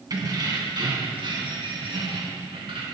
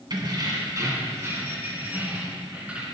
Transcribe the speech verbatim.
(no speech)